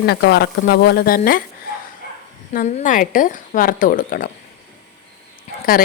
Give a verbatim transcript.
ഒക്കെ വറക്കുന്ന പോലെ തന്നെ നന്നായിട്ട് വറുത്ത് കൊടുക്കണം. കറി